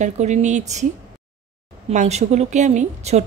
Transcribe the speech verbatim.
করে নিয়েছি। মাংসগুলোকে আমি ছোট